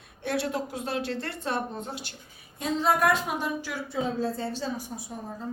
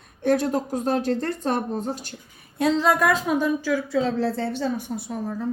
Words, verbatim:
Eləcə doqquzlar gedir, cavab olacaq ki. Yəni qarışmadan görüb görə biləcəyimiz ən asan suallardan